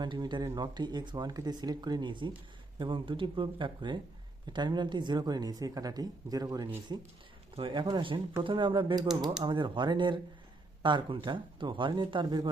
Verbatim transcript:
মাল্টিমিটারের নকটি x one কেতে select করে নিয়েছি এবং দুটি প্রোব এক করে টার্মিনালটি জিরো করে নিয়েছি, এই কাটাটি জিরো করে নিয়েছি। তো এখন আসেন প্রথমে আমরা বের করব আমাদের হর্নের তার কোনটা। তো হর্নের তার বের